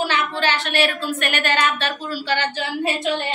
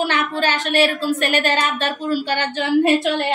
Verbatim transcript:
আপুরা আসলে এরকম ছেলেদের আবদার পূরণ করার জন্য চলে